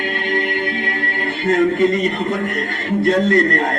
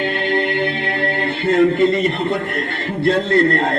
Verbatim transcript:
मैं उनके लिए यहाँ पर जल लेने आया।